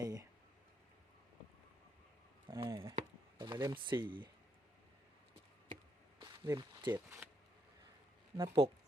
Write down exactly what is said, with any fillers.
อ่าต่อไปเล่มสี่เล่มเจ็ดหน้าปก